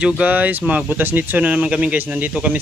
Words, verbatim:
Yo guys, magbutas nitso na naman kami guys. Nandito kami